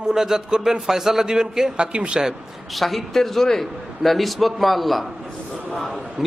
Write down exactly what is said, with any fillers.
মুনাজাত করবেন, ফয়সালা দিবেন কে? হাকিম সাহেব। সাহিত্যের জোরে না নিসবত মা আল্লাহ?